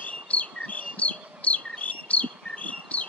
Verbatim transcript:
(no speech)